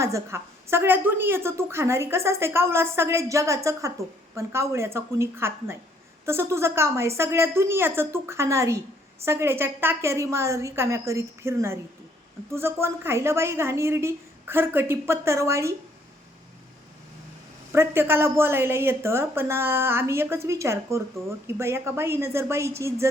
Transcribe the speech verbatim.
माझं खा. सगळ्या दुनियेचं तू खाणारी. कसं असते, कावळा सगळ्या जगाचं खातो पण कावळ्याचा कुणी खात नाही. तसं तुझं काम आहे, सगळ्या दुनियाचं तू खाणारी, सगळ्याच्या टाक्या रिमा रिकाम्या करीत फिरणारी तू. तुझं कोण खायला बाई घाणीरडी खरकटी पत्तरवाळी. प्रत्येकाला बोलायला येतं पण आम्ही एकच विचार करतो की बाई एका बाईनं जर बाईची इज्जत